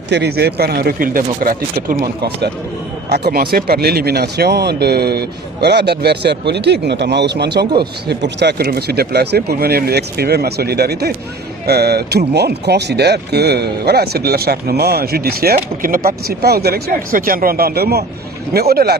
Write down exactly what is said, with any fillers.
caractérisé par un recul démocratique que tout le monde constate. À commencer par l'élimination de, voilà, d'adversaires politiques, notamment Ousmane Sonko. C'est pour ça que je me suis déplacé, pour venir lui exprimer ma solidarité. Euh, tout le monde considère que voilà, c'est de l'acharnement judiciaire pour qu'il ne participe pas aux élections qui se tiendront dans deux mois. Mais au-delà